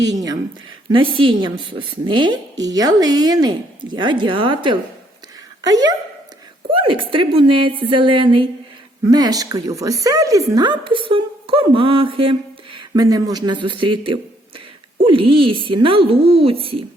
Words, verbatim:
насінням, насінням сосни і ялини. Я дятел. А я коник-стрибунець зелений. Мешкаю в оселі з написом «Комахи». Мене можна зустріти у лісі, на луці.